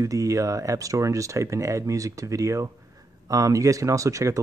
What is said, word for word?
the uh, App Store and just type in "add music to video." Um, you guys can also check out the